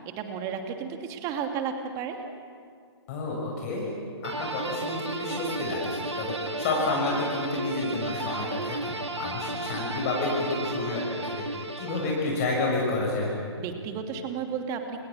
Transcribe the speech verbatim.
এটা মনে রাখলে কিন্তু কিছুটা হালকা লাগতে পারে। ও ওকে। আপনার কথা শুনে কিন্তু বেশ স্বস্তি লাগছে। তবে সব সামলাতে কিন্তু নিজের জন্য সময়টা থাকে না। মানসিক শান্তিভাবে কিন্তু সময় কিভাবে একটু জায়গা বের করা যায়? ব্যক্তিগত সময় বলতে আপনি